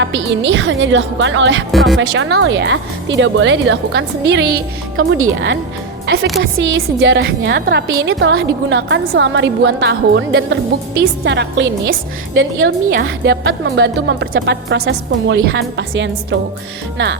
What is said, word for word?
Tapi ini hanya dilakukan oleh profesional ya, tidak boleh dilakukan sendiri. Kemudian, efikasi sejarahnya, terapi ini telah digunakan selama ribuan tahun dan terbukti secara klinis dan ilmiah dapat membantu mempercepat proses pemulihan pasien stroke. Nah,